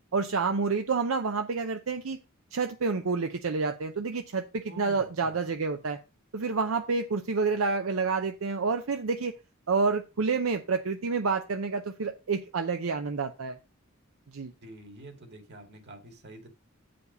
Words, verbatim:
और शाम हो रही तो हम ना वहाँ पे क्या करते हैं कि छत पे उनको लेके चले जाते हैं। तो देखिए छत पे कितना ओह! ज़्यादा जगह होता है, तो फिर वहाँ पे कुर्सी वगैरह लगा लगा देते हैं और फिर देखिए और खुले में प्रकृति में बात करने का तो फिर एक अलग ही आनंद आता है। जी। जी, ये तो देखिए आपने काफ़ी सही त